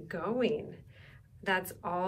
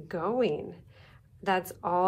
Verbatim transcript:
going. That's all.